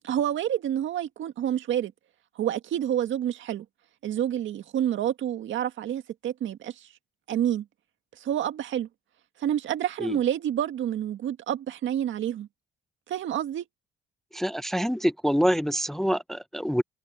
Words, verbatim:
هو وارد إن هو يكون هو مش وارد، هو أكيد هو زوج مش حلو، الزوج اللي يخون مراته ويعرف عليها ستات ما يبقاش أمين، بس هو أب حلو، فأنا مش قادرة أحرم إمم. ولادي برضه من وجود أب حنيّن عليهم، فاهم قصدي؟ ف فهمتِك والله، بس هو أ و